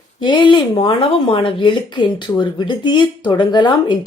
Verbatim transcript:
ஏழை மாணவ மாணவிகளுக்கு என்று ஒரு விடுதியை தொடங்கலாம் என்று